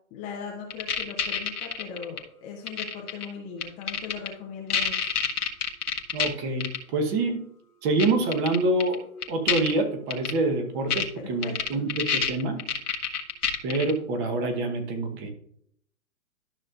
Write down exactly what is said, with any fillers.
La edad no creo que lo permita, pero es un deporte muy lindo, también te lo recomiendo mucho. Ok, pues sí, seguimos hablando otro día, ¿te parece de deportes? Porque me gustó Perfecto. mucho este tema, pero por ahora ya me tengo que ir.